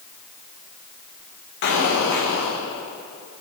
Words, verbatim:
(no speech)